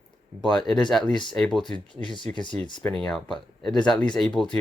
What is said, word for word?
but it is at least able to, you can, you can see it's spinning out, but it is at least able to